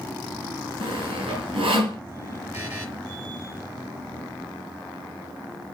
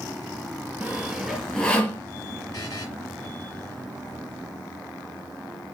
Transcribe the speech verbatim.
(no speech)